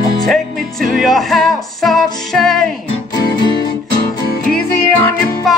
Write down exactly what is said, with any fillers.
Take me to your house of shame. Easy on your